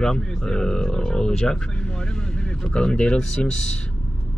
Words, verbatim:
program e, olacak. Bakalım Daryl Sims